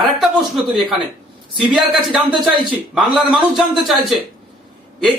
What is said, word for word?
আর একটা প্রশ্ন তুলি এখানে, সিবিআইয়ের কাছে জানতে চাইছি, বাংলার মানুষ জানতে চাইছে,